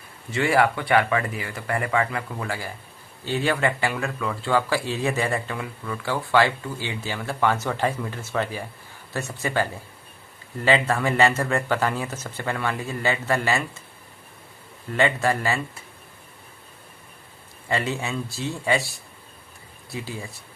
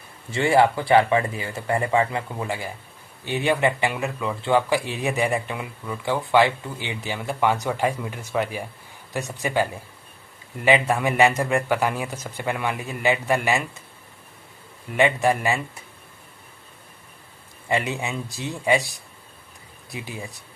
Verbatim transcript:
जो है आपको चार पार्ट दिए हुए। तो पहले पार्ट में आपको बोला गया है एरिया ऑफ रेक्टेंगुलर प्लॉट, जो आपका एरिया दिया है रेक्टेंगुलर प्लॉट का वो फाइव टू एट दिया है, मतलब पाँच सौ अट्ठाईस मीटर स्क्वायर दिया है। तो सबसे पहले लेट द, हमें लेंथ और ब्रेथ पता नहीं है, तो सबसे पहले मान लीजिए let the length let the length L E N G H G T H